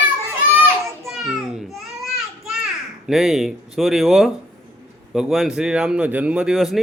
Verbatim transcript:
નહીં સોરી હો, ભગવાન શ્રી રામનો જન્મદિવસ નહીં.